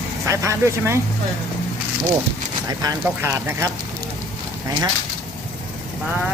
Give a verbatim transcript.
สายพานด้วยใช่ไหมโอ้สายพานก็ขาดนะครับไหนฮะมา